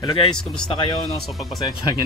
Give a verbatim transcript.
Hello guys, kumusta kayo? No? So pagpasensya nyo